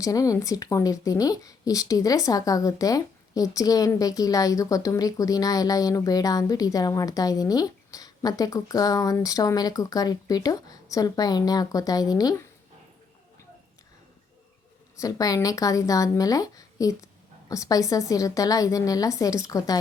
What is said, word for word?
ಮುಂಚೆನೇ ನೆನೆಸಿಟ್ಕೊಂಡಿರ್ತೀನಿ. ಇಷ್ಟಿದ್ರೆ ಸಾಕಾಗುತ್ತೆ, ಹೆಚ್ಚಿಗೆ ಏನು ಬೇಕಿಲ್ಲ. ಇದು ಕೊತ್ತಂಬರಿ ಪುದೀನ ಎಲ್ಲ ಏನು ಬೇಡ ಅಂದ್ಬಿಟ್ಟು ಈ ಥರ ಮಾಡ್ತಾಯಿದ್ದೀನಿ. ಮತ್ತು ಕುಕ್ಕ ಒಂದು ಸ್ಟವ್ ಮೇಲೆ ಕುಕ್ಕರ್ ಇಟ್ಬಿಟ್ಟು ಸ್ವಲ್ಪ ಎಣ್ಣೆ ಹಾಕ್ಕೋತಾ ಇದ್ದೀನಿ. ಸ್ವಲ್ಪ ಎಣ್ಣೆ ಕಾದಿದ್ದಾದಮೇಲೆ ಈ ಸ್ಪೈಸಸ್ ಇರುತ್ತಲ್ಲ ಇದನ್ನೆಲ್ಲ ಸೇರಿಸ್ಕೊತಾ